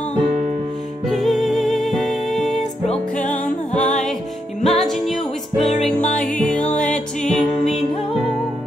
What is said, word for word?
His broken eye, imagine you whispering my ear, letting me know